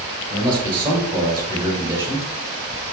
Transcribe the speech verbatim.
There must be some cause for your condition.